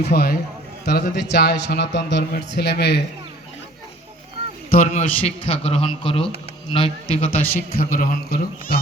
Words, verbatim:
হয় তারা যদি চায় সনাতন ধর্মের ছেলেমেয়ে ধর্মীয় শিক্ষা গ্রহণ করুক, নৈতিকতা শিক্ষা গ্রহণ করুক।